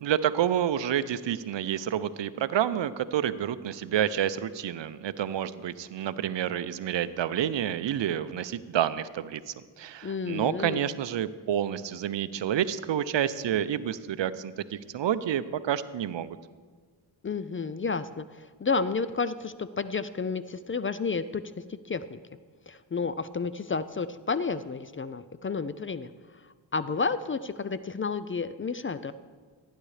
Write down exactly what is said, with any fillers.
Для такого уже действительно есть роботы и программы, которые берут на себя часть рутины. Это может быть, например, измерять давление или вносить данные в таблицу. Но, М. конечно же, полностью заменить человеческое участие и быструю реакцию на таких технологий пока что не могут. Мгм. Ясно. Да, мне вот кажется, что поддержка медсестры важнее точности техники. Но автоматизация очень полезна, если она экономит время. А бывают случаи, когда технологии мешают.